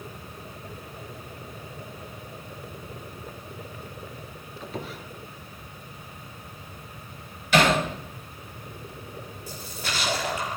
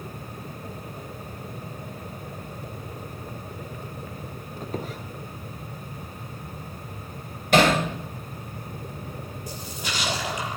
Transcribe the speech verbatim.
(no speech)